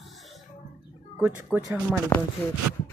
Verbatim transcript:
कुछ कुछ हामारी तो